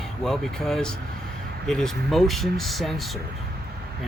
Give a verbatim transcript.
Well, because it is motion censored.